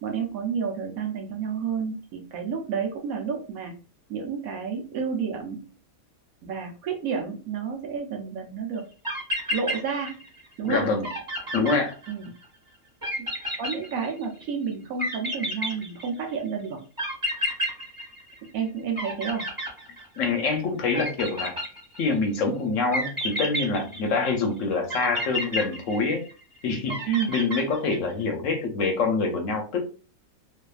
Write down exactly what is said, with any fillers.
bọn em có nhiều thời gian dành cho nhau hơn, thì cái lúc đấy cũng là lúc mà những cái ưu điểm và khuyết điểm nó sẽ dần dần nó được lộ ra, đúng không? Đúng, đúng rồi. Ừ. Có những cái mà khi mình không sống cùng nhau mình không phát hiện ra được. Em em thấy thế không? Này, em cũng thấy là kiểu là khi mà mình sống cùng nhau ấy, thì tất nhiên là người ta hay dùng từ là xa thơm gần thối ấy, thì mình mới có thể là hiểu hết được về con người của nhau. Tức